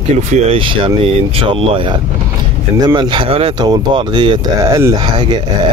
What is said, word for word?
كيلو فيه عيش يعني ان شاء الله يعني. انما الحيوانات او البقر ديت اقل حاجه